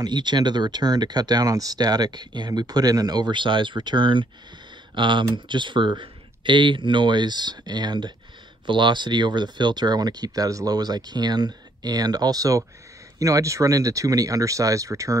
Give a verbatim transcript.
on each end of the return to cut down on static, and we put in an oversized return um, just for a noise and velocity over the filter. I want to keep that as low as I can, and also, you know, I just run into too many undersized returns